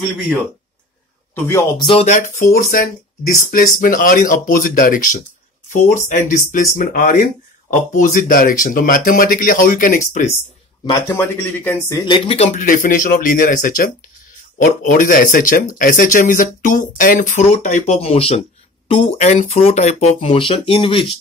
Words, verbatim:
will be here. So we observe that force and displacement are in opposite direction. Force and displacement are in opposite direction. So mathematically, how you can express? Mathematically, we can say, let me complete the definition of linear S H M. Or what is a S H M? S H M is a to and fro type of motion. To and fro type of motion in which